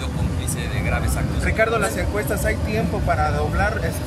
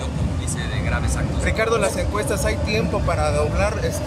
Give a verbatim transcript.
cómplice de graves actos. Ricardo, las encuestas, ¿hay tiempo para doblar